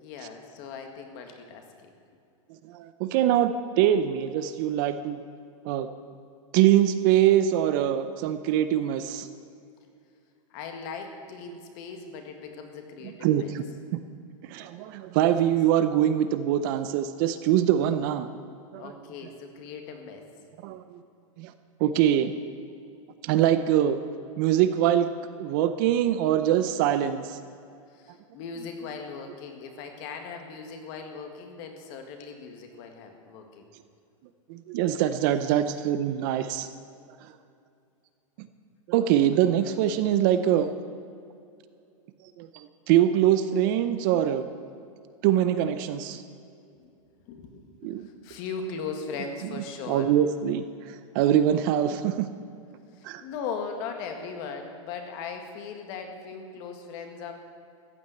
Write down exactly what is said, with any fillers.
Yeah, so I think multitasking. Okay, now tell me, just you like to uh, clean space or uh, some creative mess? I like clean space, but it becomes a creative mess. Why you you are going with the both answers? Just choose the one now. Okay, so creative mess. Okay, and like uh, music while working or just silence. Music while working. If I can have music while working, then certainly music while have working. Yes, that's that's that's very nice. Okay, the next question is like uh, few close friends or uh, too many connections. Few close friends for sure. Obviously, everyone have. No, not everyone, but I feel that few close friends are